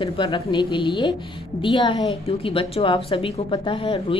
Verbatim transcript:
सिर पर रखने के लिए दिया है, क्योंकि बच्चों आप सभी को पता है रुई